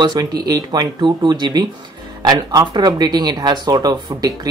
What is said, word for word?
was twenty-eight point two two G B, and after updating it has sort of decreased